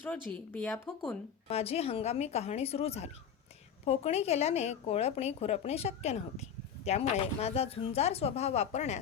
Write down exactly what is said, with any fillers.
रोजी बिया फुकून माझी हंगामी कहाणी सुरू झाली. फोकणी केल्याने कोळपणी खुरपणी शक्य नव्हती. त्यामुळे माझा झुंजार स्वभाव वापरण्यास